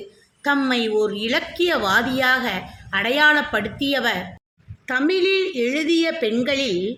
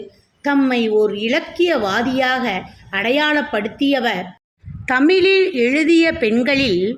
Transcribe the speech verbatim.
தம்மை ஓர் இலக்கியவாதியாக அடையாளப்படுத்தியவர். தமிழில் எழுதிய பெண்களில்